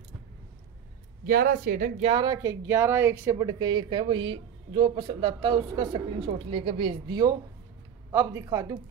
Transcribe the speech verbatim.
ग्यारह शेड है, ग्यारह के ग्यारह एक से बढ़ के एक है। वही जो पसंद आता है उसका स्क्रीनशॉट लेकर भेज दियो। अब दिखा दूँ